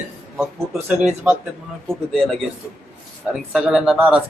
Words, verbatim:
मग फोटो सगळेच मागतात म्हणून फोटो द्यायला गेलो, कारण सगळ्यांना नाराज